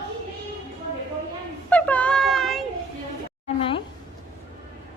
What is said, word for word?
บ๊ายบายได้ไหม